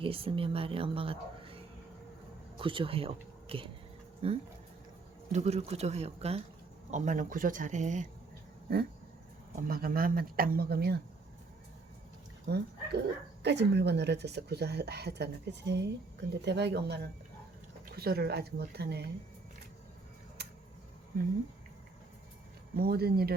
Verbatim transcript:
있으면 말이야 엄마가 구조해 올게. 응? 누구를 구조해 올까? 엄마는 구조 잘해. 응? 엄마가 마음만 딱 먹으면 응? 끝까지 물고 늘어져서 구조하잖아, 그치? 근데 대박이 엄마는 구조를 아직 못하네. 응? 모든 일을